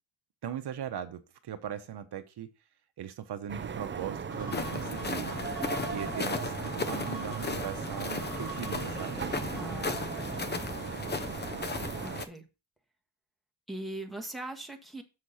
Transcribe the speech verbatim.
tão exagerado. Fica parecendo até que eles estão fazendo de propósito pra não perceber que eles podem mudar uma situação difícil, sabe? Ok. E você acha que